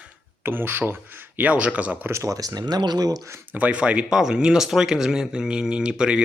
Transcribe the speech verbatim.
Тому що, я вже казав, користуватись ним неможливо. Wi-Fi відпав, ні настройки не змінити, ні, ні, ні перевірити.